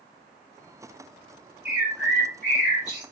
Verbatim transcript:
(no speech)